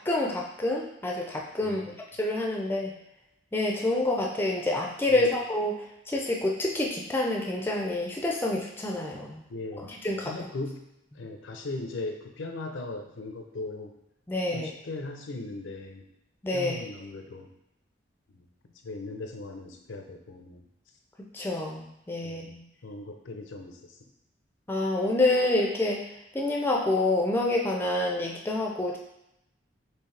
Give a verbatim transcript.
가끔 가끔 아주 가끔 음. 연주를 하는데 네 좋은 것 같아요. 이제 악기를 네. 서로 칠 수 있고 특히 기타는 굉장히 휴대성이 좋잖아요. 예. 어디든 사실 가면. 그 예 다시 이제 그 피아노 하다가 든 것도 좀 네. 쉽게 할 수 있는데 피아노는 네. 아무래도 음 집에 있는 데서만 연습해야 되고 뭐 그쵸. 예. 음 그런 것들이 좀 있었어요. 아 오늘 이렇게 삐님하고 음악에 관한 얘기도 하고